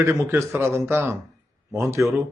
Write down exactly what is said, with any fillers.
ಮುಖ್ಯಸ್ಥರಾದಂಥ ಮೊಹಂತಿಯವರು